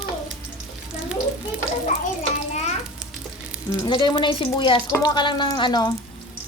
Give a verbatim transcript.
Mami, dito sa ilalim. Hmm, lagay mo na yung sibuyas. Kumuha ka lang ng ano,